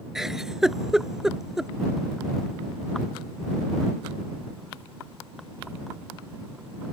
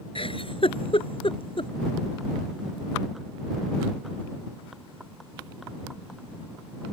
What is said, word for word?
(no speech)